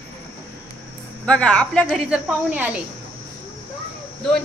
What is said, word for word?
बघा आपल्या घरी जर पाहुणे आले, दोन